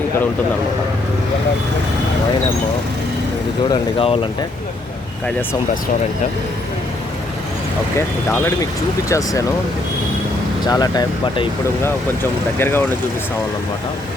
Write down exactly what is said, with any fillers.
ఇక్కడ ఉంటుందన్నమాట. వైనమ్మ ఇది చూడండి కావాలంటే కైలాసం రెస్టారెంట్. ఓకే, ఇది ఆల్రెడీ మీకు చూపించేస్తాను చాలా టైం, బట్ ఇప్పుడు కొంచెం దగ్గరగా ఉండి చూపిస్తాం అన్నమాట.